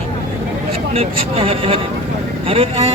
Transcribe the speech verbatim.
हरे